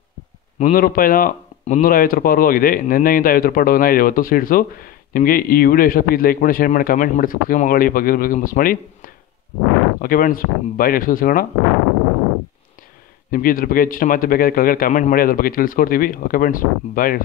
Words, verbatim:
ಮುನ್ನೂರು ರೂಪಾಯಿನ ಮುನ್ನೂರ ಐವತ್ತು ರೂಪಾಯಿವರೆಗೂ ಆಗಿದೆ. ನಿನ್ನೆಗಿಂತ ಐವತ್ತು ರೂಪಾಯಿ ಡೌನ್ ಆಗಿದೆ ಇವತ್ತು ಸೀಡ್ಸು. ನಿಮಗೆ ಈ ವಿಡಿಯೋ ಇಷ್ಟ ಪ್ಲೀಸ್ ಲೈಕ್ ಮಾಡಿ, ಶೇರ್ ಮಾಡಿ, ಕಮೆಂಟ್ ಮಾಡಿ, ಸಬ್ಸ್ಕ್ರೈಬ್ ಮಾಡಿ, ಬಗ್ಗೆ ಮಿಸ್ ಮಾಡಿ. ಓಕೆ ಫ್ರೆಂಡ್ಸ್, ಬಾಯ್, ನೆಕ್ಸ್ಟ್ ಸಿಗೋಣ. ನಿಮಗೆ ಇದ್ರ ಬಗ್ಗೆ ಹೆಚ್ಚಿನ ಮಾಹಿತಿ ಬೇಕಾದರೆ ಕೆಳಗಡೆ ಕಮೆಂಟ್ ಮಾಡಿ, ಅದ್ರ ಬಗ್ಗೆ ತಿಳಿಸ್ಕೊಡ್ತೀವಿ. ಓಕೆ ಫ್ರೆಂಡ್ಸ್, ಬಾಯ್.